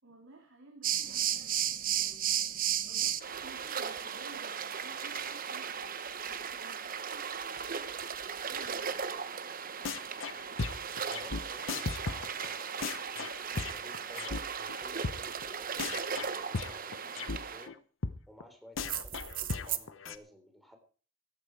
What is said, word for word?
والله حاليا بتبقى مثلا يعني جربت كتير كنت بنزل الساعة اتناشر خمسة بس مش بحس بحاجة يعني. ومعاه شوية حاجات بتدي طعم متوازن للحلويات.